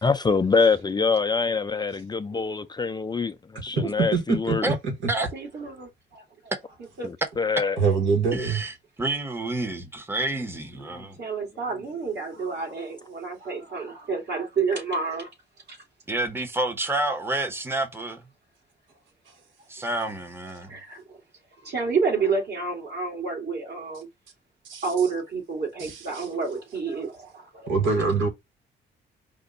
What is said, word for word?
I feel bad for y'all. Y'all ain't ever had a good bowl of cream of wheat. That shit nasty work. It's bad. Have a good day. Cream of wheat is crazy, bro. Chandler, stop. You ain't got to do all that when I say something just like see you tomorrow. Yeah, default trout, red snapper, salmon, man. Chandler, you better be lucky I don't, I don't work with um older people with patients. I don't work with kids. What they got to do?